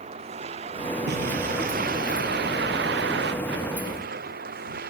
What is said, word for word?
(no speech)